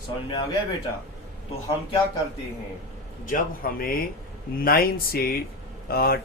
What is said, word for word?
समझ में आ गया बेटा। तो हम क्या करते हैं, जब हमें नाइन से